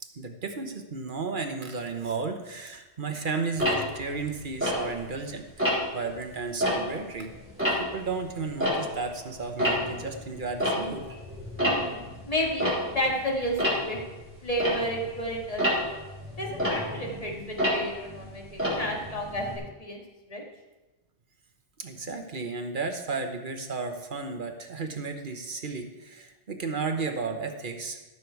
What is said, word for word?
The difference is no animals are involved. My family's vegetarian feasts are indulgent, vibrant, and celebratory. People don't even notice the absence of meat, they just enjoy the food. Maybe that's the real secret. Flavor experience. Doesn't matter if it's vegetarian or non-vegetarian, as long as the experience is rich. Exactly, and that's why debates are fun but ultimately silly. We can argue about ethics,